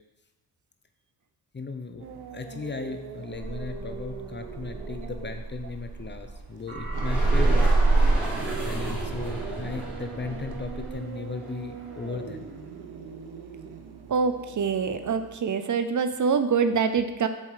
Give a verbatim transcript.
You know, actually, I like when I talk about cartoon, I take the Ben ten name at last. Well, it's my favorite, and so I the Ben ten topic can never be over then. Okay, okay. So it was so good that it comes